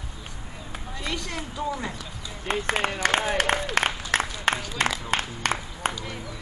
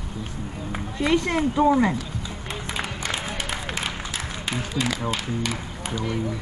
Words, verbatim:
Jason Dorman. Jason, alright. Houston, L P, Philly.